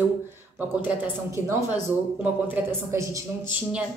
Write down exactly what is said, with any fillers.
uma contratação que não vazou, uma contratação que a gente não tinha